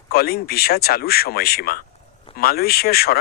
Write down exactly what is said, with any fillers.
Calling visa চালুর সময়সীমা। Malaysia